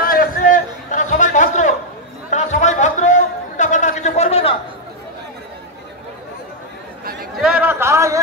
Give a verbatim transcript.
এসে তারা সবাই ভদ্র, তারা সবাই ভদ্র, উল্টাপাল্টা কিছু করবে না। যারা